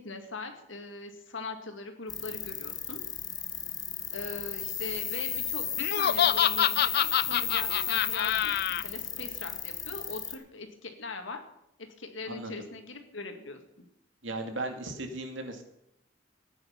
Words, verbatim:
sahip, eee, sanatçıları, grupları görüyorsun. Eee, işte ve birçok bir tane grubun mesela sunucu sunucular değil. Mesela Space Rocks yapıyor. O tür etiketler var. Etiketlerin içerisine Anladım. girip görebiliyorsun. Yani ben istediğimde mes